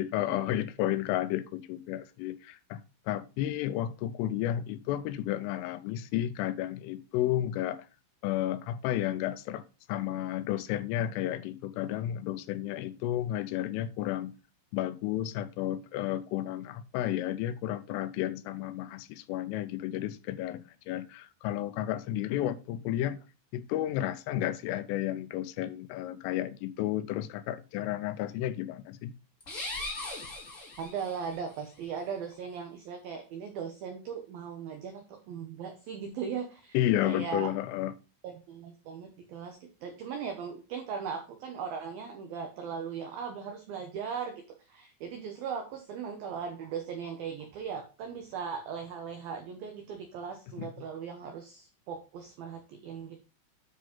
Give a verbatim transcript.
Heeh, infoin ke adekku juga sih. Nah, tapi waktu kuliah itu aku juga ngalami sih kadang itu nggak, eee, apa ya, nggak sreg sama dosennya kayak gitu. Kadang dosennya itu ngajarnya kurang bagus atau, eee, kurang apa ya, dia kurang perhatian sama mahasiswanya gitu, jadi sekedar ngajar. Kalau Kakak sendiri waktu kuliah itu ngerasa nggak sih ada yang dosen, eee, kayak gitu? Terus Kakak cara ngatasinya gimana sih? Ada lah, ada pasti ada dosen yang istilah kayak ini dosen tuh mau ngajar atau enggak sih gitu ya. Iya betul, Kayak heeh. terbatas banget di kelas kita. Cuman ya mungkin karena aku kan orangnya nggak terlalu yang ah harus belajar gitu. Jadi justru aku seneng kalau ada dosen yang kayak gitu ya aku kan bisa leha-leha juga gitu di kelas nggak terlalu yang harus fokus merhatiin gitu.